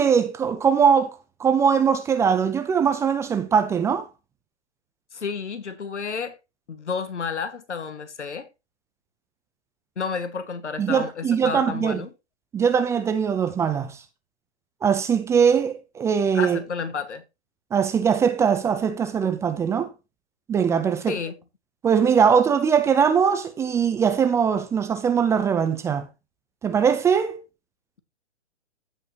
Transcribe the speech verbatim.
¿Cómo, cómo hemos quedado? Yo creo más o menos empate, ¿no? Sí, yo tuve dos malas hasta donde sé. No me dio por contar, Y yo, estaba, eso y yo estaba tan también. bueno. Yo también he tenido dos malas. Así que, eh, Acepto el empate. así que aceptas, aceptas el empate, ¿no? Venga, perfecto. Sí, Pues mira, otro día quedamos y, y hacemos, nos hacemos la revancha. ¿Te parece?